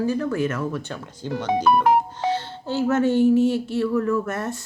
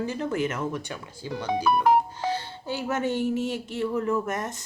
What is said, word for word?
মন্দির নেবো, এরাও বলছে আমরা শিব মন্দির নেবো। এইবার এই নিয়ে কি হলো, ব্যাস